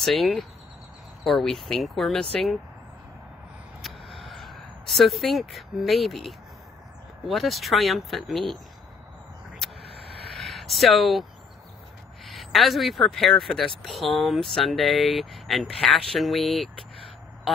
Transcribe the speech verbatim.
missing, or we think we're missing. So think, maybe, what does triumphant mean? So as we prepare for this Palm Sunday and Passion Week,